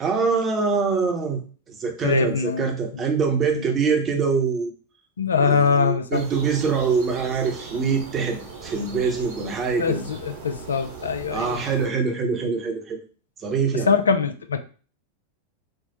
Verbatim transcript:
آه تذكرتها تذكرتها عندهم بيت كبير كده و آه بيبدوا بيزرعوا ما عارف ويت تحت في البيزمنت ولا حاجة كده. بالظبط ايوه اه ايوه حلو حلو حلو حلو حلو حلو ظريف بس انا يعني. ما كملت ما